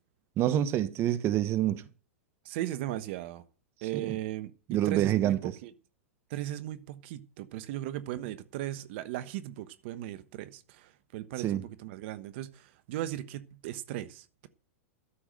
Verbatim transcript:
No son seis, tú dices que seis es mucho. Seis es demasiado. Sí. Eh, y Yo los tres veía es muy gigantes. poquito. Tres es muy poquito, pero es que yo creo que puede medir tres. La, la hitbox puede medir tres, pero él parece un Sí. poquito más grande. Entonces, yo voy a decir que es tres.